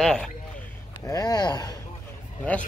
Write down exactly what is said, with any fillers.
Yeah. Yeah. That's